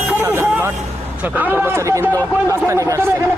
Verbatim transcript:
সাধারণ সকল কর্মচারীবৃন্দ রাস্তায় নেমে আসছেন।